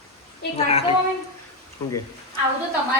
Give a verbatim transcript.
એક વાત કહું અમે શું કે આવું તો તમારે